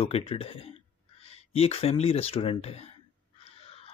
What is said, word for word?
Located है। ये एक फैमिली रेस्टोरेंट है।